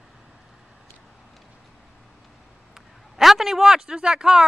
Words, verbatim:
Anthony, watch, there's that car.